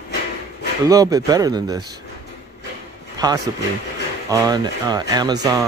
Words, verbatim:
a little bit better than this, possibly, on uh, Amazon.